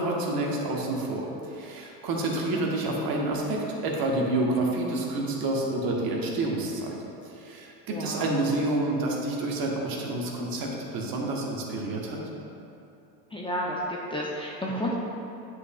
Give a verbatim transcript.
aber zunächst außen vor. Konzentriere dich auf einen Aspekt, etwa die Biografie des Künstlers oder die Entstehungszeit. Gibt es ein Museum, das dich durch sein Ausstellungskonzept besonders inspiriert hat? Ja, das gibt es. Im Kunst